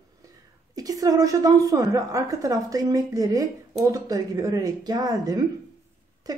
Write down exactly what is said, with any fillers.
İki sıra haroşadan sonra arka tarafta ilmekleri oldukları gibi örerek geldim.